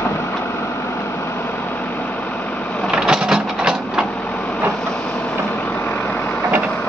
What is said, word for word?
(no speech)